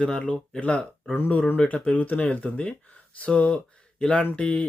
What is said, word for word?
దినాలు ఇట్లా రెండు రెండు ఇట్లా పెరుగుతూనే వెళ్తుంది. సో ఇలాంటి